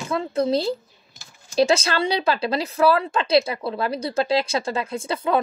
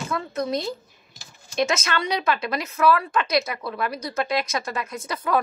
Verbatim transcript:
এখন তুমি এটা সামনের পাটে মানে ফ্রন্ট পাটে এটা করবে, আমি দুই পাটে একসাথে দেখাইছি, এটা ফ্রন্ট